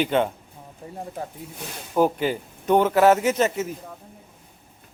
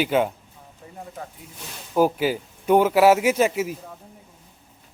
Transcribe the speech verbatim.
ਠੀਕ ਆ, ਹਾਂ ਪਹਿਲਾਂ ਤਾਂ ਘੱਟ ਹੀ ਸੀ। ਓਕੇ, ਟੂਰ ਕਰਾ ਦਈਏ ਚੈੱਕ ਦੀ?